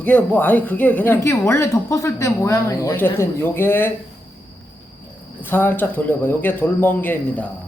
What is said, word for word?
그게 뭐 아니 그게 그냥 이렇게 원래 덮었을 때 음, 모양을 어쨌든 요게 살짝 돌려봐. 요게 돌멍게입니다.